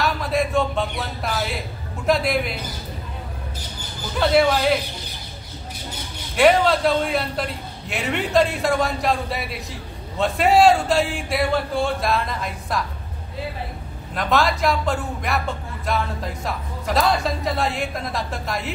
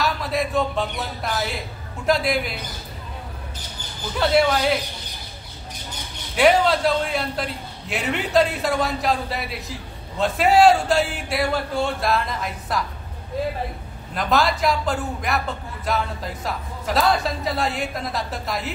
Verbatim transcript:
मध्ये जो भगवंत आहे, कुठं देव आहे, कुठं देव आहे? देव जवळी अंतरी एरवी तरी सर्वांच्या हृदय देशी, वसे हृदयी देव तो जाण ऐसा, नभाच्या परू व्यापकू जाण तैसा, सदा संचला येत न दात काही,